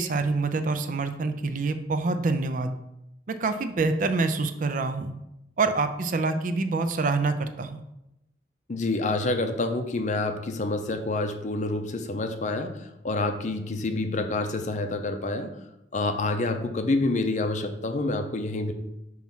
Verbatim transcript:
सारी मदद और समर्थन के लिए बहुत धन्यवाद। मैं काफ़ी बेहतर महसूस कर रहा हूँ और आपकी सलाह की भी बहुत सराहना करता हूँ। जी, आशा करता हूँ कि मैं आपकी समस्या को आज पूर्ण रूप से समझ पाया और आपकी किसी भी प्रकार से सहायता कर पाया। अ, आगे आपको कभी भी मेरी आवश्यकता हो, मैं आपको यहीं मिल